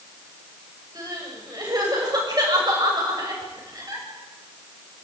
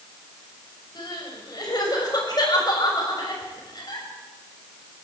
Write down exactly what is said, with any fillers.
Oh god.